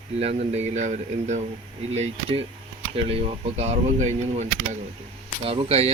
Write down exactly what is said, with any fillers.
ഇല്ലാന്നുണ്ടെങ്കിൽ അവർ എന്താവും, ഈ ലൈറ്റ് തെളിയും. അപ്പോൾ കാർബൺ കഴിഞ്ഞെന്ന് മനസ്സിലാക്കാൻ പറ്റും. കാർബൺ കഴിയാൻ